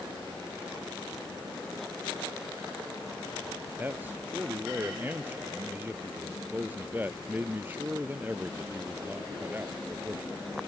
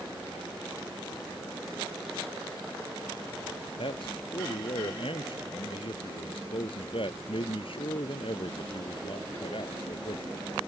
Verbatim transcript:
That's pretty rare entry. I mean, this is a closing cut. Made me surer than ever that he was locked it out.